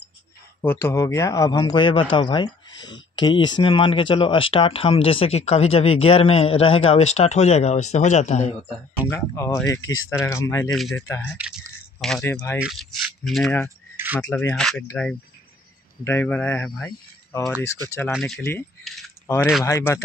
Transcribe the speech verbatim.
वो तो हो गया। अब हमको ये बताओ भाई कि इसमें मान के चलो स्टार्ट हम जैसे कि कभी जब गियर में रहेगा वो स्टार्ट हो जाएगा, वैसे हो जाता है? नहीं होता है होगा। और ये किस तरह का माइलेज देता है। और ये भाई नया मतलब यहाँ पे ड्राइव ड्राइवर आया है भाई और इसको चलाने के लिए। और ये भाई बता